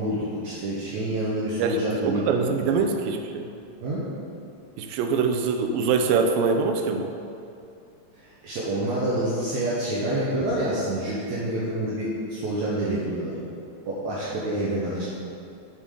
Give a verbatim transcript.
Bulduk işte şeyin yanında bir sürü Gerçekten o kadar hızlı gidemeyiz ki hiçbir şey. Hı? Hiçbir şey o kadar hızlı uzay seyahati falan yapamaz ki bu. İşte onlar da hızlı seyahat şeyler yapıyorlar ya aslında. Jüpiter'in yakınında bir solucan deliği buluyorlar. O başka bir evren açık.